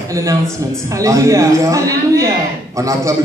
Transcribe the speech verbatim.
And announcements. Hallelujah. Hallelujah. Hallelujah.